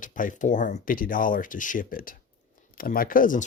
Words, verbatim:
to pay four hundred fifty dollars to ship it. And my cousin